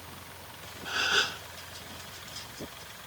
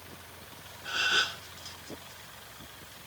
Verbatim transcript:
(no speech)